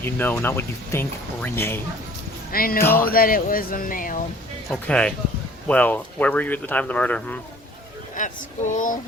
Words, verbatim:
You know, not what you think, Renee. I know God. that it was a male. Okay. Well, where were you at the time of the murder, hmm? At school.